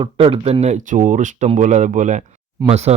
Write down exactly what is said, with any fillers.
തൊട്ടടുത്ത് തന്നെ ചോറ് ഇഷ്ടം പോലെ, അതുപോലെ മസാല